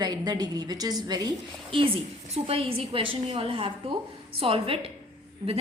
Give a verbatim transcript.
write the degree, which is very easy, super easy question. You all have to solve it